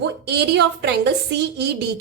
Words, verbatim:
वो area of triangle C E D